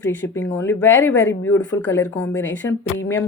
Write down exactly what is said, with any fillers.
Free shipping only. Very very beautiful colour combination, premium